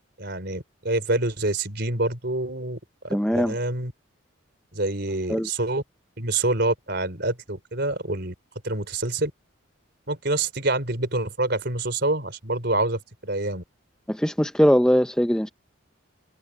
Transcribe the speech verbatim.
يعني جاي في بالي زي سجين برضو، تمام. افلام زي حلو. سو، فيلم سو اللي هو بتاع القتل وكده والقتل المتسلسل. ممكن اصلا تيجي عندي البيت ونتفرج على فيلم سو سوا، عشان برضو عاوز افتكر ايامه. مفيش مشكلة والله يا ساجد.